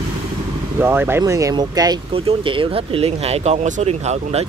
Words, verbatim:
Rồi bảy mươi ngàn một cây, cô chú anh chị yêu thích thì liên hệ con qua số điện thoại con để